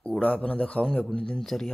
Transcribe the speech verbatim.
कूड़ा अपना दिखाऊंगे अपनी दिनचर्या।